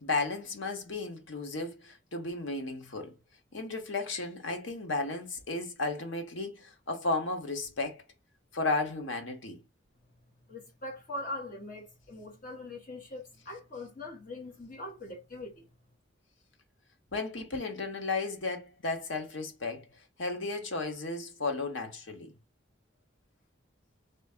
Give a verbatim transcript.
Balance must be inclusive to be meaningful. In reflection, I think balance is ultimately a form of respect for our humanity. Respect for our limits, emotional relationships, and personal brings beyond productivity. When people internalize that, that self respect, healthier choices follow naturally.